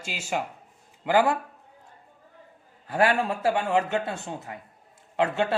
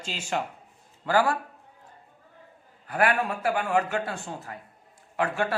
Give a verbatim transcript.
પચીસ બરાબર। હવે આનો મતલબ આનું અર્થઘટન શું થાય? અર્થઘટન